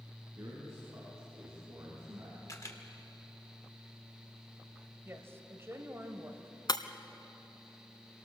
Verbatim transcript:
Your response is important tonight. Yes, a genuine what?